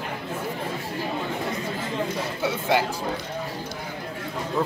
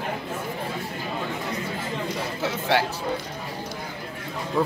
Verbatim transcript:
Perfect.